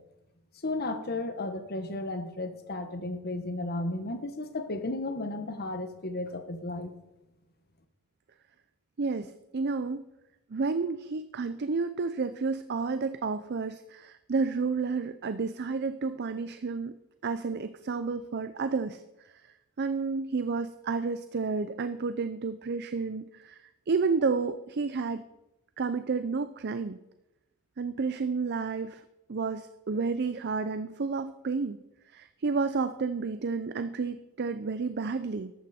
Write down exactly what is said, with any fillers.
Soon after, uh, the pressure and threats started increasing around him, and this was the beginning of one of the hardest periods of his life. Yes, you know, when he continued to refuse all that offers, the ruler uh, decided to punish him as an example for others. And he was arrested and put into prison, even though he had committed no crime. And prison life was very hard and full of pain. He was often beaten and treated very badly.